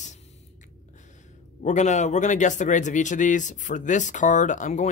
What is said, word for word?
We're gonna we're gonna guess the grades of each of these. For this card, I'm going